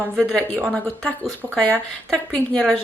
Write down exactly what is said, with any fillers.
wydrę i ona go tak uspokaja, tak pięknie leży